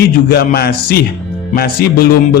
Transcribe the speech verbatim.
juga masih masih belum